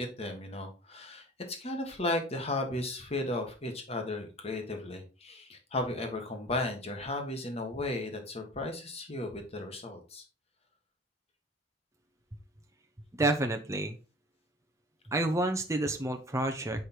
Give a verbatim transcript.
Hit them, you know. It's kind of like the hobbies feed off each other creatively. Have you ever combined your hobbies in a way that surprises you with the results? Definitely. I once did a small project